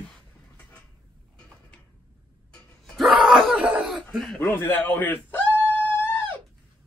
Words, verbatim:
We don't see that. Oh, here's.